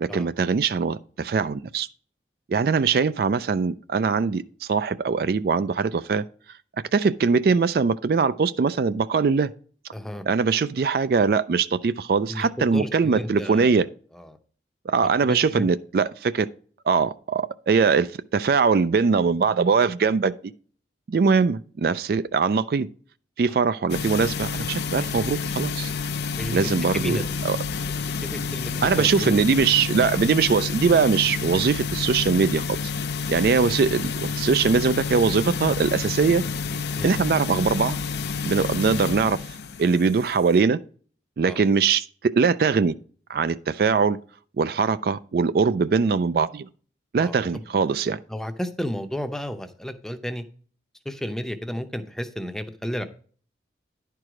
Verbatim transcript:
لكن ما آه. تغنيش عن و التفاعل نفسه. يعني أنا مش هينفع مثلًا أنا عندي صاحب أو قريب وعنده حالة وفاة، أكتفي بكلمتين مثلًا مكتوبين على الpost مثلًا البقاء لله. أها. أنا باشوف دي حاجة لأ، مش لطيفة خالص، ما حتى تقدرش المكالمة إن أنت التليفونية آه، آه، أنا باشوف إن لأ، فكرة آه، آه، هي الف التفاعل بيننا وبين بعض، أبقى واقف جنبك دي، دي مهمة، نفس على النقيض، في فرح والّا في مناسبة، أنا مش هاكتب ألف مبروك وخلاص، مش لازم بتكتفي برضه بده، أ بتكتفي بكلمة أنا ألف باشوف مبروك. إن دي مش لأ، دي مش وظ دي بقى مش وظيفة السوشيال ميديا خالص، يعني هي وس السوشيال ميديا زي ما قُلت لك هي وظيفتها الأساسية إن إحنا بنعرف أخبار بعض، بنبقى بنقدر نعرف اللي بيدور حوالينا، آه. لكن مش ت لا تغني عن التفاعل والحركة والقرب بيننا وبين بعضينا، لا آه، تغني طب خالص يعني. لو عكست الموضوع بقى وهاسألك سؤال تاني، السوشيال ميديا كده ممكن تحس إن هي بتخلّي